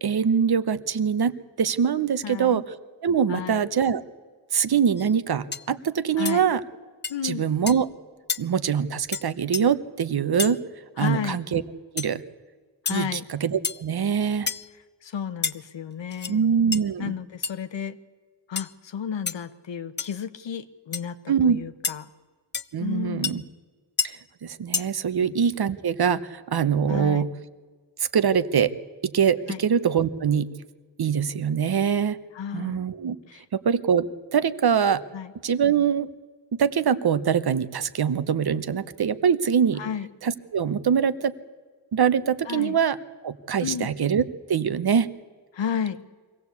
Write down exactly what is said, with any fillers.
遠慮がちになってしまうんですけど、はい。でもまた、はい。じゃあ、次に何かあった時にはい。は、自分うん。ももちろん助けてあげるよっていう、あの、はい。関係いる、いいきっはい。かけですよね。そうなんですようーね。なのでん。それで、あ、そうなんだっていう気づきになったというん。うか。うーうん。ん。ですね、そういういい関係が、あの、はい。作られていけいはい。けるとほんとにいいですよね。うーはい。ん。やっぱりこう、誰かはい。自分だけがこう誰かに助けを求めるんじゃなくて、やっぱり次にはい。助けを求められたられた時はい。には、こう返してあうん。げるっていうね。はい。